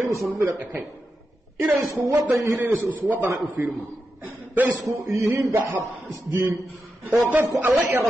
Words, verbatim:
inuusan midab ekayn inay isku wadan yihiin inay isku wadana u fiirmo bay isku yihiin bahab isdiin oo qofku alla